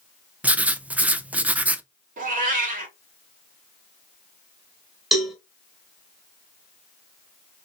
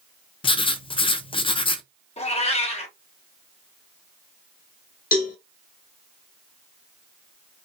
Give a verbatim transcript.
(no speech)